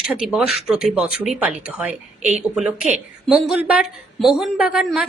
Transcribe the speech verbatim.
প্রতিষ্ঠা দিবস প্রতি বছরই পালিত হয়। এই উপলক্ষে মঙ্গলবার মোহনবাগান মাঠ